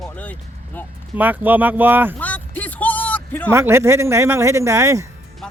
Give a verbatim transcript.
เกาะเลยเนาะมักบ่มักบ่มักที่สุดพี่น้องมักเฮ็ดเฮ็ดจังไดมักเฮ็ดจังไดมัก